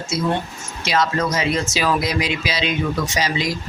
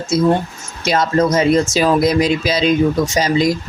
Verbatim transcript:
करती हूँ कि आप लोग खैरियत से होंगे। मेरी प्यारी यूट्यूब फैमिली